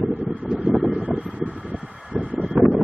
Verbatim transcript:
(no speech)